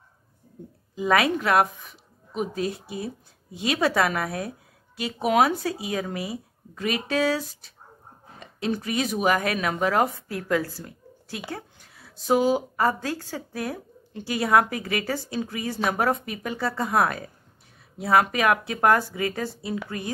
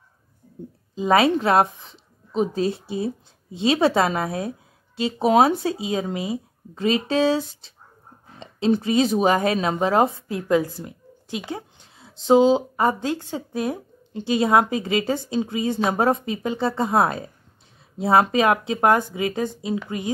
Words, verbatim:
Line graph को देख के ये बताना है कि कौन से ईयर में ग्रेटेस्ट इंक्रीज हुआ है नंबर ऑफ पीपल्स में, ठीक है। सो so, आप देख सकते हैं कि यहाँ पे greatest increase number of people का कहाँ आया। यहाँ पे आपके पास ग्रेटेस्ट इंक्रीज